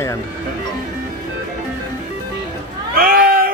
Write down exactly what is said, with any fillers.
And